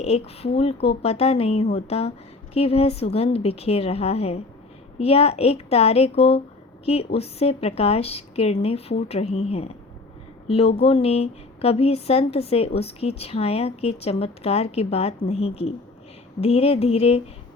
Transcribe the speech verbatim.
एक फूल को पता नहीं होता कि वह सुगंध बिखेर रहा है, या एक तारे को कि उससे प्रकाश किरणें फूट रही हैं। लोगों ने कभी संत से उसकी छाया के चमत्कार की बात नहीं की। धीरे धीरे